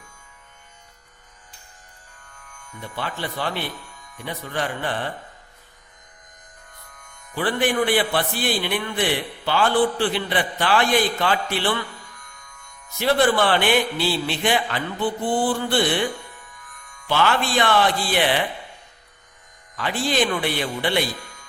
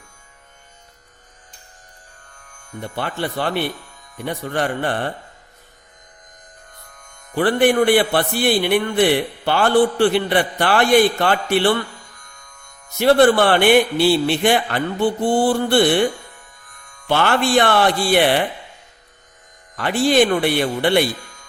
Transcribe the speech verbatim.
இந்த பாட்டில் சுவாமி என்ன சொல்றாருன்னா, குழந்தையினுடைய பசியை நினைந்து பாலூட்டுகின்ற தாயை காட்டிலும் சிவபெருமானே நீ மிக அன்பு கூர்ந்து பாவியாகிய அடியேனுடைய உடலை